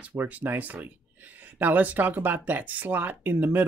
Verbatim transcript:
It works nicely. Now let's talk about that slot in the middle.